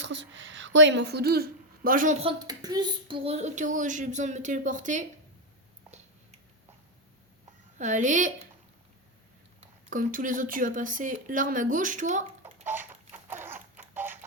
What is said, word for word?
Ouais, il m'en faut douze. Bah, je vais en prendre plus pour au cas où j'ai besoin de me téléporter. Allez. Comme tous les autres, tu vas passer l'arme à gauche, toi.